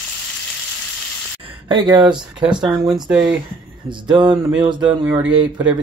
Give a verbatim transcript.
Hey guys, Cast Iron Wednesday is done. The meal is done. We already ate, put everything